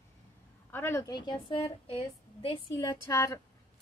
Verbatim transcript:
Ahora lo que hay que hacer es deshilachar